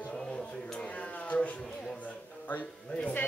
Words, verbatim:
So I want to see her expression was one that. Are you?